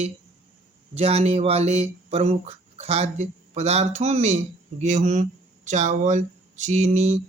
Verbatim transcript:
जाने वाले प्रमुख खाद्य पदार्थों में गेहूँ, चावल, चीनी,